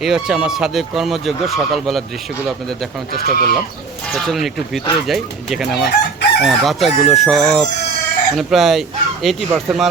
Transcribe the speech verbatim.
এই হচ্ছে আমার ছাদের কর্মযোগ্য সকালবেলার দৃশ্যগুলো আপনাদের দেখানোর চেষ্টা করলাম। তো চলুন একটু ভিতরে যাই, যেখানে আমার বাচ্চাগুলো সব মানে প্রায় এইটি পার্সেন্ট